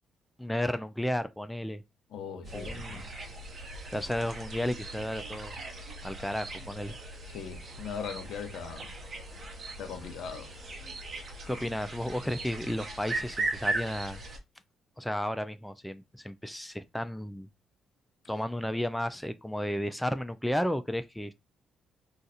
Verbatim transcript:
Una guerra nuclear, ponele. Oh, sí, Un tercera guerra mundial y que se haga todo al carajo, ponele. sí, una guerra nuclear está, está complicado. ¿Qué opinás? ¿Vos, vos crees que los países empezarían a... O sea, ahora mismo se, se, empe- se están tomando una vía más eh, como de desarme nuclear o crees que